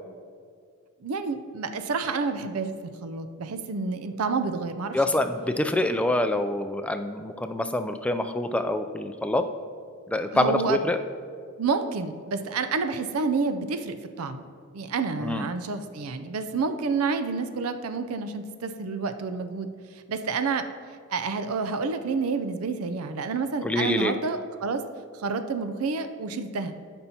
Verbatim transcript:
يعني م الصراحة أنا ما باحبهاش في الخلاط، باحس إن إن طعمها بيتغيّر، ما هي أعرفش ليه. أصلًا بتفرق اللي هو لو عن مقارنة مثلًا ملوخية مخلوطة أو في الخلاط، ده الطعم نفسه هو بيفرق؟ ممكن، بس أنا أنا باحسّها إن هي بتفرق في الطعم، ي أنا إمم. عن شخصي يعني، بس ممكن عادي الناس كلّها بتاع ممكن عشان تستسهل الوقت والمجهود، بس أنا أ ه هاقول لك ليه إن هي بالنسبة لي سريعة، لأن أنا مثلًا قولي أنا لي ليه؟ النهارده خلاص خرّطت الملوخية وشِلتها.